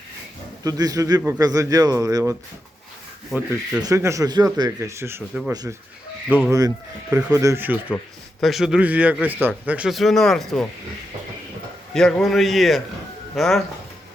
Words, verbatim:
Туди-сюди поки заділили, от, от і все. Сьогодні що, свято якесь чи що? Ти бачиш, довго він приходив в чувство. Так що, друзі, якось так. Так що свинарство, як воно є, а?